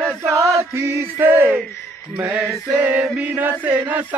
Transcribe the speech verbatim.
साथी से मैं से मीना से न